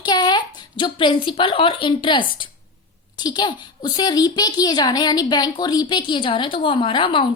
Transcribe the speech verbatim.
क्या है, जो प्रिंसिपल और इंटरेस्ट, ठीक है, उसे रीपे किए जा रहे हैं, यानी बैंक को रीपे किए जा रहे हैं, तो वो हमारा अमाउंट